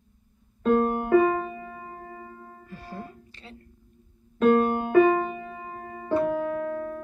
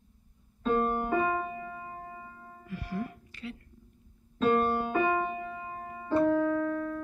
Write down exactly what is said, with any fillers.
Mm-hmm. Good.